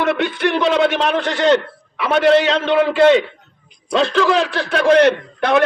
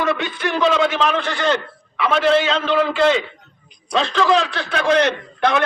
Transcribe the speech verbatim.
কোন বিশৃঙ্খলাবাদী মানুষ এসে আমাদের এই আন্দোলনকে নষ্ট করার চেষ্টা করে তাহলে